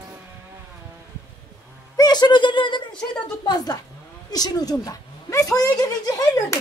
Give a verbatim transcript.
Bir işin ucunda şeyden tutmazlar. İşin ucunda. Mesoya gelince her yerde